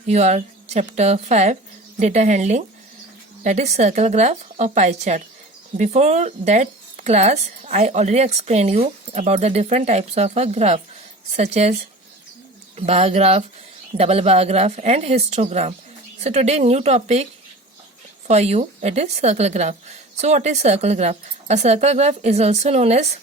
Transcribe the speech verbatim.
your chapter five, data handling, that is circle graph or pie chart. Before that class, I already explained you about the different types of a graph, such as bar graph, double bar graph and histogram. So today new topic for you, it is circle graph. So what is circle graph? A circle graph is also known as